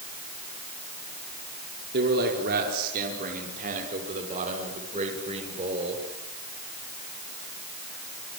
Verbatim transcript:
They were like rats scampering in panic over the bottom of a great green bowl.